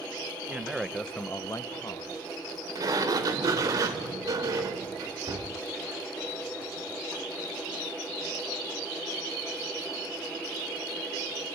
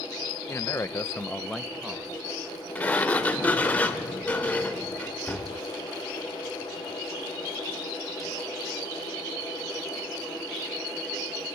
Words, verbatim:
in America from a light pond.